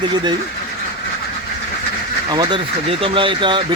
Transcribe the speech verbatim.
দিকে দেই আমাদের যেহেতু আমরা এটা